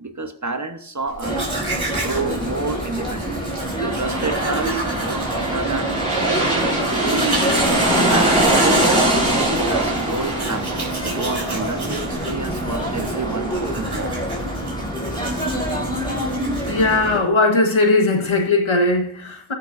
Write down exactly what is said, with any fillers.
because parents saw us grow more independent. They trusted us more than they made us slowly happy. Those early experience was everyone together. Yeah, what you said is exactly correct.